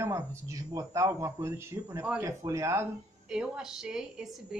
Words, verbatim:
desbotar alguma coisa do tipo, né? Porque Olha, é folheado. Eu achei esse brinco